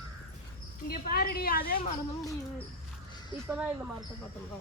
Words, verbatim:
இங்கே பாருடி அதே மரம் தான் இப்போதான் இந்த மரத்தை பார்த்தோம்.